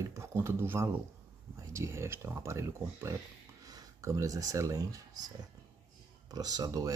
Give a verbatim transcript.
por conta do valor, mas de resto é um aparelho completo, câmeras excelentes, certo? Processador